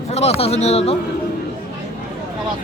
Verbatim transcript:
এটা বাচ্চা আছে নিয়ে যাও তো।